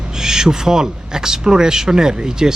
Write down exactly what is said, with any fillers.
সুফল এক্সপ্লোরেশনের এই যে